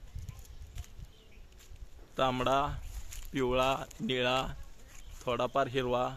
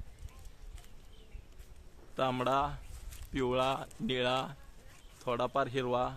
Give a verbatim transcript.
तांबडा, पिवळा, निळा, थोडाफार हिरवा